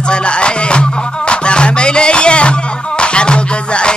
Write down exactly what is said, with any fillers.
صلاعي دعم إلي حرق زعي